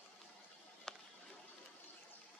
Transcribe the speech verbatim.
(no speech)